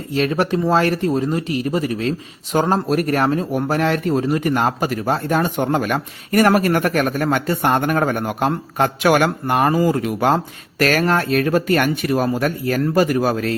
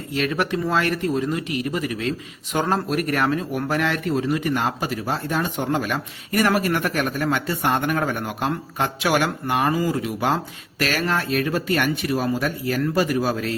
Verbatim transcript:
എഴുപത്തി മൂവായിരത്തി ഒരുന്നൂറ്റി ഇരുപത് രൂപയും സ്വർണം ഒരു ഗ്രാമിന് ഒമ്പതിനായിരത്തി ഒരുന്നൂറ്റി നാൽപ്പത് രൂപ. ഇതാണ് സ്വർണ്ണവില. ഇനി നമുക്ക് ഇന്നത്തെ കേരളത്തിലെ മറ്റ് സാധനങ്ങളുടെ വില നോക്കാം. കച്ചോലം നാനൂറ് രൂപ, തേങ്ങ എഴുപത്തി അഞ്ച് രൂപ മുതൽ എൺപത് രൂപ വരെ.